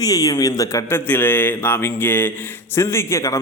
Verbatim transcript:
இந்த கட்டத்திலே நாம் இங்கே சிந்திக்க கடமை